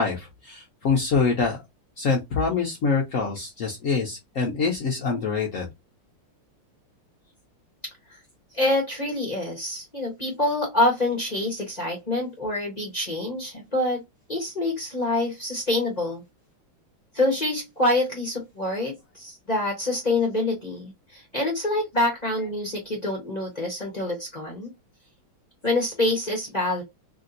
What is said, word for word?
life. Feng Shui that said promise miracles just is, and is is underrated. It really is. You know, people often chase excitement or a big change, but ease makes life sustainable. Feng Shui quietly supports that sustainability. And it's like background music you don't notice until it's gone. When a space is bal-